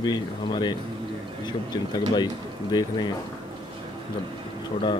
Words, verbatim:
भी हमारे शुभ चिंतक भाई देख रहे हैं, जब थोड़ा